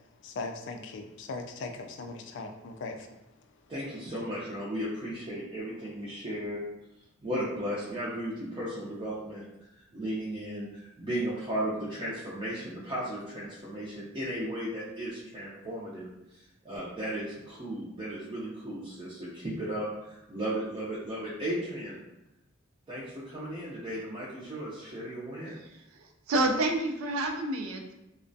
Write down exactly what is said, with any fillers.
So thank you. Sorry to take up so much time. I'm grateful. Thank you so much, and we appreciate everything you share. What a blessing. I agree with you, personal development, leaning in, being a part of the transformation, the positive transformation in a way that is transformative. Uh, that is cool. That is really cool, sister. Keep it up. Love it, love it, love it. Adrian, thanks for coming in today. The mic is yours. Share your win. So thank you for having me. It's